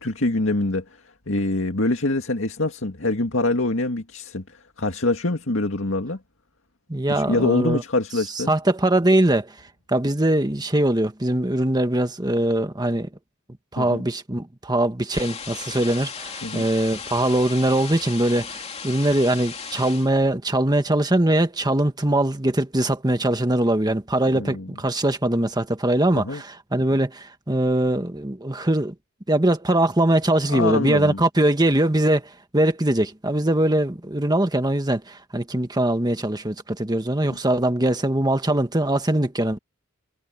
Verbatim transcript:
Türkiye gündeminde. Ee, böyle şeylerde sen esnafsın. Her gün parayla oynayan bir kişisin. Karşılaşıyor musun böyle durumlarla? Hiç, Ya ya da oldu mu hiç e, karşılaştığın? sahte para değil de ya bizde şey oluyor. Bizim ürünler biraz e, hani Hı hı. paha biç paha biçen nasıl söylenir? Hı hı. E, pahalı ürünler olduğu için böyle ürünleri yani çalmaya çalmaya çalışan veya çalıntı mal getirip bize satmaya çalışanlar olabilir. Yani parayla pek Hmm. karşılaşmadım ben sahte parayla Hı ama hı. hani böyle e, hır ya biraz para aklamaya çalışır gibi oluyor. Bir yerden Anladım. kapıyor geliyor bize verip gidecek. Ya biz de böyle ürün alırken o yüzden hani kimlik falan almaya çalışıyoruz, dikkat ediyoruz ona. Yoksa adam gelse bu mal çalıntı, al senin dükkanın.